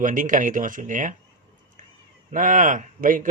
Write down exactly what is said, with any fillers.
bandingkan gitu maksudnya ya. Nah, baik